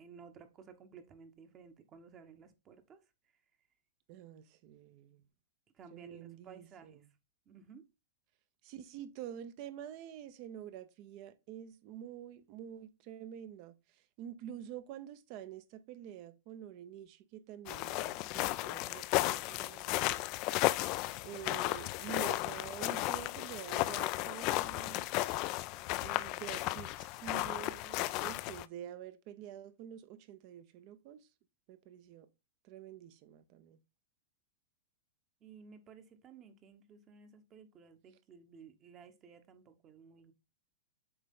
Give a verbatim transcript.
en otra cosa completamente diferente cuando se abren las puertas Ah, sí, y qué cambian bien los paisajes. dice. Ujú. Sí, sí, todo el tema de escenografía es muy, muy tremenda. Incluso cuando está en esta pelea con Orenishi, que también es súper buena. Eh, y esa última pelea con mm, Beatriz Hille, después de haber peleado con los ochenta y ocho locos, me pareció tremendísima también. Y me parece también que incluso en esas películas de Kill Bill la historia tampoco es muy